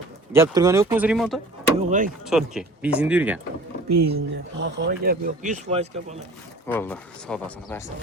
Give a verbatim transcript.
Gap turgani yo'qmi o'zi remonti? Yo'q ay. Chotki. Benzinda yurgan. Benzinda. Motorga gap yo'q. yuz foiz kafolat. Bo'ldi. Savdosini bersin.